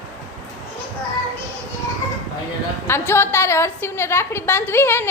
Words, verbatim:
આમ જો તારે હર્ષિવને રાખડી બાંધવી હે ને